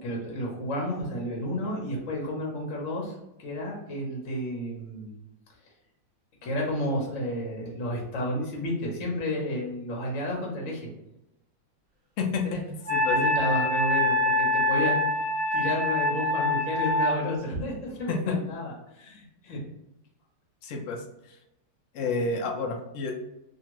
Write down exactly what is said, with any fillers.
que lo lo jugamos, o sea, el nivel uno y después el Command and Conquer dos, que era el de, mm, que era como, eh, los estadounidenses, ¿viste? Siempre, eh, los aliados contra el eje. Ese estaba re bueno, porque te podías tirar, eh, bombas nucleares de un lado al otro. Eso me encantaba. Sí, pues. Eh, ah, bueno, y